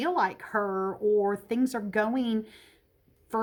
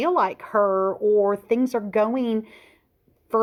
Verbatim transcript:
feel like her, or things are going